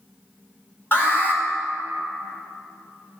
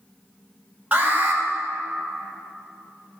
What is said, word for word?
(no speech)